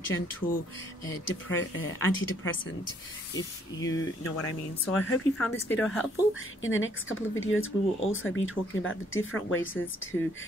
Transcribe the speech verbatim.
gentle uh, depre uh, antidepressant, if you know what I mean. So I hope you found this video helpful. In the next couple of videos we will also be talking about the different ways to